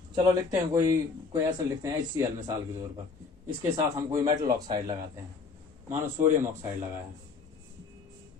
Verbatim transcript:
चलो लिखते हैं कोई कोई ऐसा लिखते हैं एच सी एल मिसाल के तौर पर, इसके साथ हम कोई मेटल ऑक्साइड लगाते हैं, मानो सोडियम ऑक्साइड लगाया है,